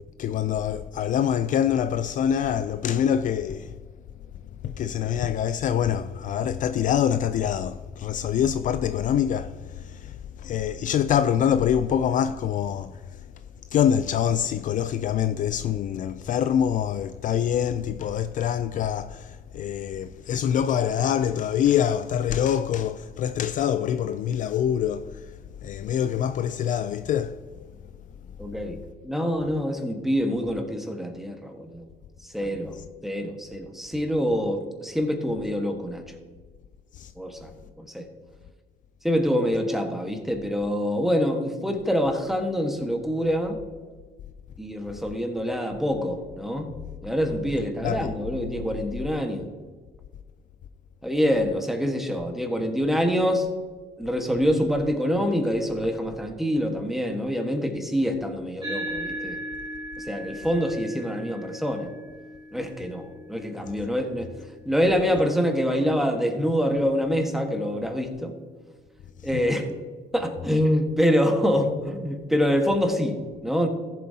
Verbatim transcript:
que cuando hablamos en qué anda una persona, lo primero que, que se nos viene a la cabeza es, bueno, a ver, ¿está tirado o no está tirado? ¿Resolvió su parte económica? Eh, y yo te estaba preguntando por ahí un poco más como, ¿qué onda el chabón psicológicamente? ¿Es un enfermo? ¿Está bien? Tipo, ¿es tranca? Eh, ¿Es un loco agradable todavía? ¿O está re loco? ¿Re estresado por ahí por mil laburo? Eh, medio que más por ese lado, ¿viste? Ok. No, no, es un pibe muy con los pies sobre la tierra, boludo. Cero, cero, cero. Cero. Siempre estuvo medio loco, Nacho. O sea, no sé. Siempre estuvo medio chapa, ¿viste? Pero bueno, fue trabajando en su locura y resolviéndola de a poco, ¿no? Y ahora es un pibe que está grande, boludo, que tiene cuarenta y un años. Está bien, o sea, qué sé yo, tiene cuarenta y un años, resolvió su parte económica y eso lo deja más tranquilo también, ¿no? Obviamente que sigue estando medio loco, ¿viste? O sea, que el fondo sigue siendo la misma persona. No es que no, no es que cambió, no es, no es, no es la misma persona que bailaba desnudo arriba de una mesa, que lo habrás visto. Eh, pero, pero en el fondo sí, ¿no?